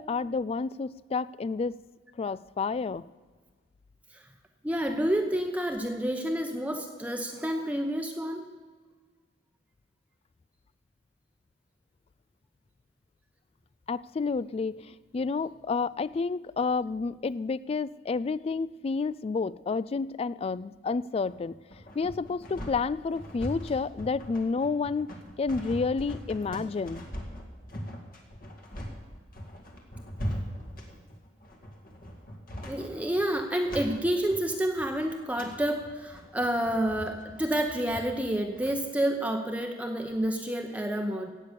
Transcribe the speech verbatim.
are the ones who stuck in this crossfire. Yeah, do you think our generation is more stressed than previous one? Absolutely. You know, uh, I think um, it because everything feels both urgent and un- uncertain. We are supposed to plan for a future that no one can really imagine. Yeah, and education system haven't caught up uh, to that reality yet. They still operate on the industrial era mode.